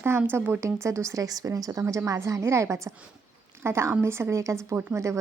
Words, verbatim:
हा आमचा बोटिंगचा दुसरा एक्सपिरियन्स होता, म्हणजे माझा आणि रायबाचा. आता आम्ही सगळे एकाच बोटमध्ये